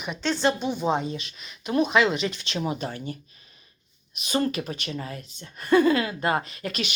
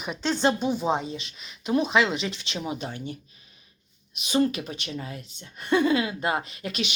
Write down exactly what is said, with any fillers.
Ти забуваєш, тому хай лежить в чемодані. З сумки починається. Да, якісь